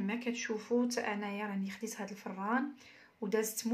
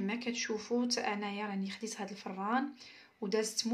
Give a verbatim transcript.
كما كتشوفوا حتى انايا راني خديت هذا الفران ودازت